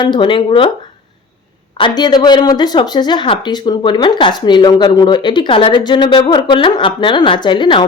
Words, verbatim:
ধনে গুঁড়ো আর দিয়ে দেবো এর মধ্যে সবশেষে হাফ টি স্পুন পরিমাণ কাশ্মীরি লঙ্কার গুঁড়ো। এটি কালারের জন্য ব্যবহার করলাম, আপনারা না চাইলে নাও